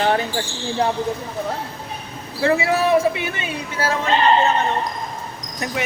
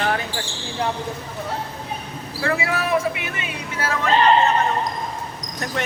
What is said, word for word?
Karing kasi nilabo kasi nakaraan. Ganun ginawa ko sa Pinoy, pinarawan namin ng ano,